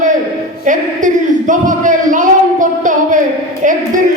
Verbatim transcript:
একত্রিশ দফাকে লালন করতে হবে। একত্রিশ